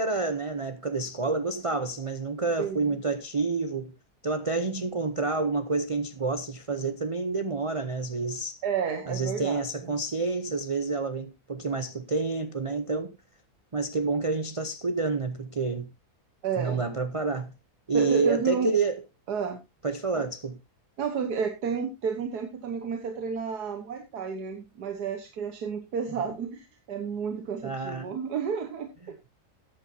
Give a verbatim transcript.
era, né, na época da escola, gostava, assim, mas nunca fui muito ativo. Então, até a gente encontrar alguma coisa que a gente gosta de fazer também demora, né? Às vezes, É, é às vezes tem essa verdade. consciência, às vezes ela vem um pouquinho mais com o tempo, né? Então, mas que bom que a gente está se cuidando, né? Porque não É. dá para parar. Te- te- E Teve até um. queria. Ah, Pode falar, desculpa. não, foi, é, tem um, teve um tempo que eu também comecei a treinar Muay Thai, né? Mas é, acho que eu achei muito pesado. É muito Ah, cansativo.